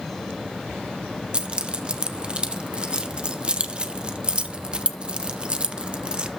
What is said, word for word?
(no speech)